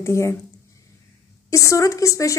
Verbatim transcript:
है। इस सूरत की स्पेशल